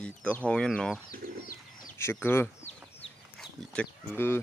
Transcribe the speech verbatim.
Tao hầu nó sẽ cơ chắc cơ